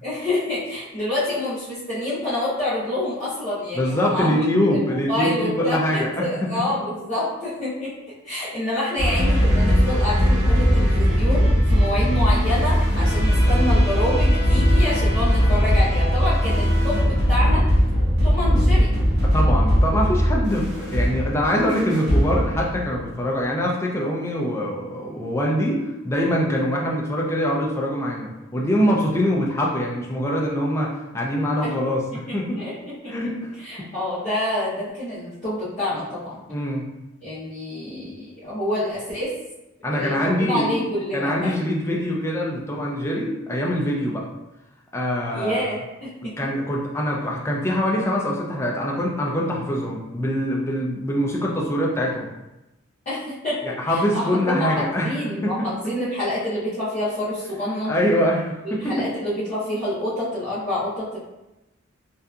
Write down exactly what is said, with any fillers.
دلوقتي هم مش مستنيين قنوات تعرض لهم أصلًا، يعني هم بالضبط عاملين اليوتيوب، اليوتيوب الموبايل فيه كل والتابلت حاجة. آه بالضبط. إنما إحنا يا عيني كنا نفضل قاعدين قدام التلفزيون في مواعيد معيّنة عشان نستنى البرامج تيجي عشان نقعد نتفرّج عليها، طبعًا كان الtop بتاعنا توم أند جيري. طبعًا، طب ما فيش حد ف يعني ده أنا عايز أقول لِك إن الكبار حتى كانوا بيتفرّجوا، يعني أنا أفتكر أمي و ووالدي دايمًا كانوا وإحنا بنتفرّج كده يقعدوا يتفرّجوا معانا، وتلاقيهم مبسوطين وبيضحكوا يعني مش مجرّد إن هُم قاعدين معانا وخلاص. آه، ده ده كان الtop بتاعنا طبعًا، إمم. يعني هو الأساس أنا كان اللي اتربينا عندي عليه كان كلّنا. عندي شريط فيديو كده لTom and Jerry أيام الفيديو بقى، آآ ياه! كان كنت أنا ك كان في حوالي خمس أو ست حلقات، أنا كنت أنا كنت حافظهم بال بال بالموسيقى التصويرية بتاعتهم. يعني حافظ آه، كل كنا حاجة. حافظين، وحافظين الحلقات اللي بيطلع فيها الفار الصغنّن، أيوه، أيوه. والحلقات اللي بيطلع فيها القطط الأربع قطط ال